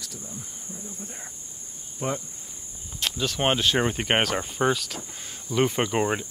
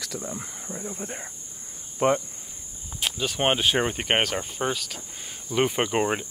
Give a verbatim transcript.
to them right over there. But just wanted to share with you guys our first loofah gourd